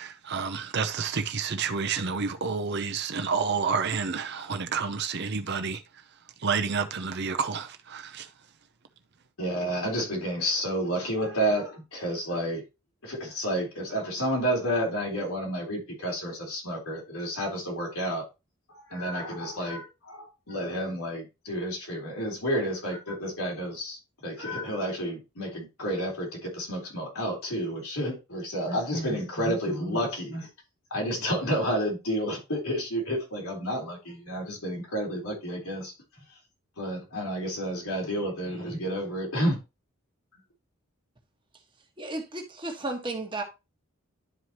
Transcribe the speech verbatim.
Um, that's the sticky situation that we've always and all are in when it comes to anybody lighting up in the vehicle. Yeah, I've just been getting so lucky with that because, like, it's like if after someone does that, then I get one of my repeat customers that's a smoker. It just happens to work out, and then I can just like let him like do his treatment. It's weird. It's like that this guy does. Like he'll actually make a great effort to get the smoke smell out too, which works out. I've just been incredibly lucky. I just don't know how to deal with the issue if like I'm not lucky. You know, I've just been incredibly lucky, I guess. But I don't know. I guess I just gotta deal with it and just get over it. Yeah, it, it's just something that